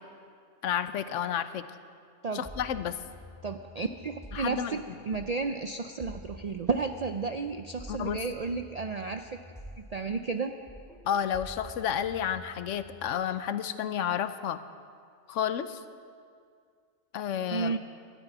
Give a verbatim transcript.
انا عارفاك او انا عارفاكي. شخص طب واحد بس. طب انت حطي لحد ما نفسك مكان الشخص اللي هتروحي له، هل هتصدقي الشخص ما اللي جاي بص. يقول لك انا عارفك بتعملي كده؟ اه لو الشخص ده قال لي عن حاجات آه محدش كان يعرفها خالص، آه امم